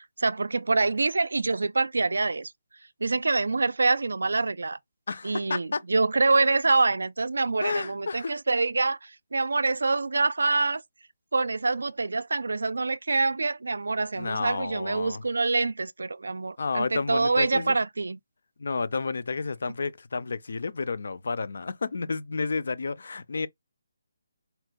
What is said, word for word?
O sea, porque por ahí dicen, y yo soy partidaria de eso, dicen que no hay mujer fea sino mal arreglada. Y yo creo en esa vaina. Entonces, mi amor, en el momento en que usted diga, mi amor, esas gafas con esas botellas tan gruesas no le quedan bien, mi amor, hacemos algo y yo me busco No. unos lentes, pero mi amor, No, ante tan todo, bonita bella que se... para ti. No, tan bonita que seas tan, flex- tan flexible, pero no, para nada. No es necesario ni